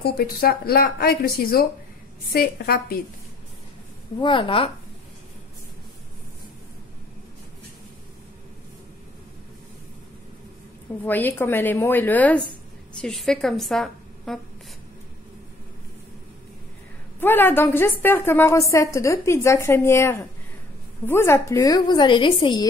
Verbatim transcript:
coupe et tout ça. Là, avec le ciseau, c'est rapide. Voilà. Vous voyez comme elle est moelleuse. Si je fais comme ça, hop. Voilà, donc j'espère que ma recette de pizza crémière vous a plu. Vous allez l'essayer.